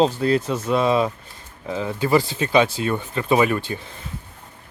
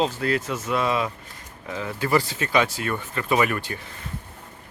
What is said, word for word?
Здається, за диверсифікацію в криптовалюті.